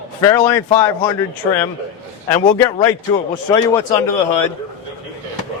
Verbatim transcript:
Fairlane five hundred trim, and we'll get right to it. We'll show you what's under the hood.